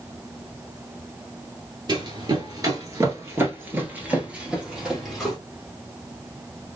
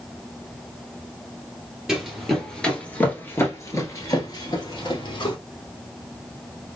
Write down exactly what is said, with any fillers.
(no speech)